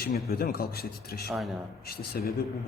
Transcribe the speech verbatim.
yapıyor değil mi? Kalkışta titreşim. Aynen. İşte sebebi bu.